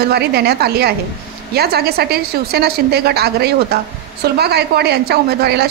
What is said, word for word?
उमेदवारी देण्यात आली आहे। या जागेसाठी शिवसेना शिंदे गट आग्रही होता। सुलभा गायकवाड यांच्या उमेदवारीला